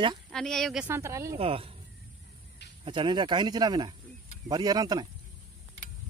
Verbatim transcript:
Ani ayo ge santra le. Oh. Acha ne kaini china mena. Bari aran tanai.